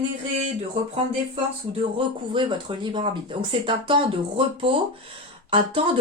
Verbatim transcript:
de reprendre des forces ou de recouvrer votre libre arbitre. Donc c'est un temps de repos, un temps de